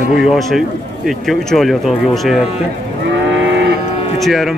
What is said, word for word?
Bu yoshi ikki uch oylik o'rtaga o'xshayapti. uch yarim